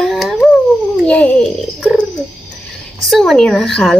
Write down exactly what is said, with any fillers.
เย้ซึ่งวันนี้นะคะ